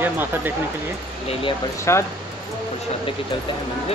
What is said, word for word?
ये माथा देखने के लिए ले लिया प्रसाद और श्रद्धा के चलते हैं मंदिर।